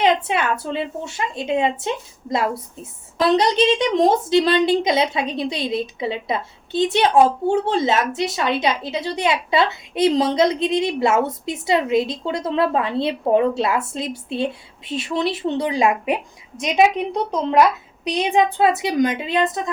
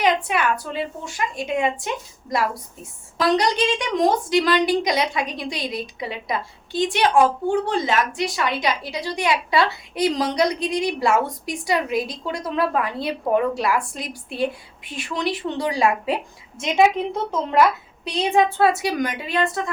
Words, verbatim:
যাচ্ছে আঁচলের পোর্শন, এটা যাচ্ছে blouse piece. মঙ্গলগিরিতে most demanding colour থাকে কিন্তু এই রেড কালারটা, কি যে অপূর্ব লাগছে শাড়িটা। এটা যদি একটা এই মঙ্গলগিরির ব্লাউজ পিসটা রেডি করে তোমরা বানিয়ে পরো গ্লাস স্লিভস দিয়ে, ভীষণই সুন্দর লাগবে। যেটা কিন্তু তোমরা পেয়ে যাচ্ছ আজকে ম্যাটেরিয়ালসটা